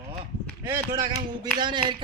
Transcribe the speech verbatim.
એ થોડા કામ ઊભી થા ને